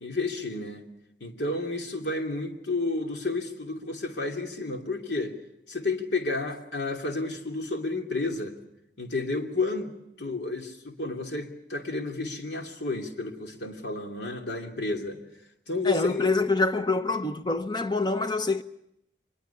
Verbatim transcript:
investir, né? Então, isso vai muito do seu estudo que você faz em cima. Por quê? Você tem que pegar, uh, fazer um estudo sobre a empresa, entendeu? Quanto, supondo, você está querendo investir em ações, pelo que você está me falando, né? Da empresa. Então, você... É uma empresa que eu já comprei um produto. O produto não é bom não, mas eu sei que